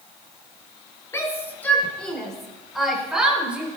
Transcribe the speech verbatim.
Mister Penis, I found you